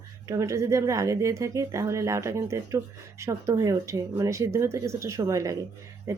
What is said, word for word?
Tomato যদি আমরা আগে দিয়ে থাকি তাহলে লাউটা কিন্তু একটু শক্ত হয়ে ওঠে, মানে সিদ্ধ হতে কিছুটা সময় লাগে।